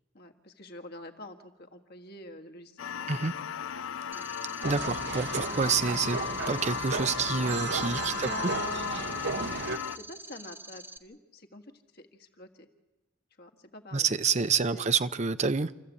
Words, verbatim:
Ouais, parce que je reviendrai pas en tant qu'employée, heu, de logistique. Mmh mh. D'accord. Pour pourquoi? C'est c'est pas quelque chose qui, heu, qui qui t'a plu? C'est pas que ça m'a pas plu, c'est qu'en fait tu te fais exploiter, tu vois? C'est pas Ah pareil. c'est c'est c'est l'impression que tu as eue?